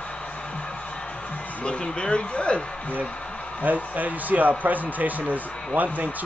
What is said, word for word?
Looking very good. Yeah. As, as you see, our presentation is one thing.